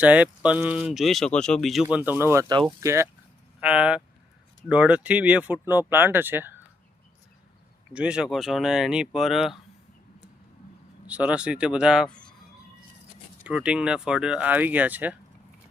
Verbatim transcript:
સાહેબ પણ જોઈ શકો છો. બીજું પણ તમને બતાવું કે આ દોઢથી બે ફૂટનો પ્લાન્ટ છે, જોઈ શકો છો. અને એની પર સરસ રીતે બધા ફ્રૂટિંગના ફળ આવી ગયા છે.